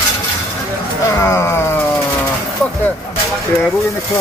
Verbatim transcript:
Ah, fucker. Yeah, we're in the club.